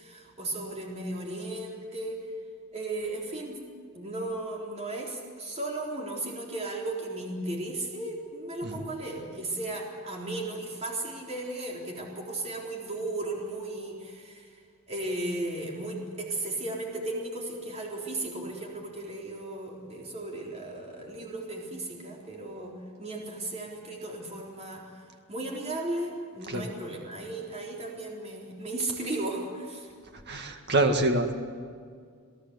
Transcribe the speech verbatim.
o sobre el Medio Oriente, eh, en fin, no, no es solo uno, sino que algo que me interese, me lo pongo a leer, que sea ameno y fácil de leer, que tampoco sea muy duro, muy, eh, muy excesivamente técnico, si es que es algo físico, por ejemplo, porque he leído de, sobre la, libros de física, pero mientras sean escritos de forma muy amigable, claro, no hay problema, ahí, ahí también me, me inscribo. Claro, sí, no.